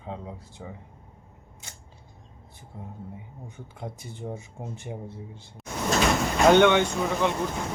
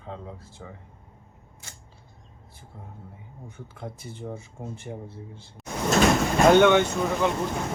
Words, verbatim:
ভালো লাগছে কিছু করার নেই, ওষুধ খাচ্ছি, জ্বর কমছে আবার জেগেছে। হ্যালো গাইস, শুভ সকাল, গুড